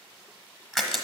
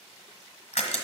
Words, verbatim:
(no speech)